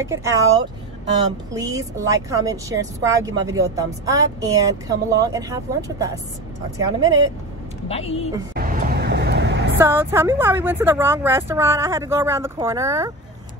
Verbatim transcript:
Check it out. Um, please like, comment, share, and subscribe. Give my video a thumbs up and come along and have lunch with us. Talk to y'all in a minute. Bye. So tell me why we went to the wrong restaurant. I had to go around the corner.